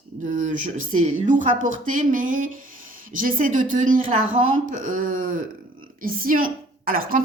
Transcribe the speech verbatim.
De, je, c'est lourd à porter, mais j'essaie de tenir la rampe. Euh, ici, on, alors quand